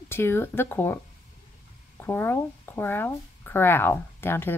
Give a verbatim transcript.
to the cor coral, corral, corral, down to the